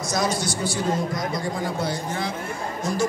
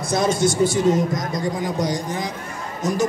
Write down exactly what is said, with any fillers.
Saya harus diskusi dulu Pak, bagaimana baiknya untuk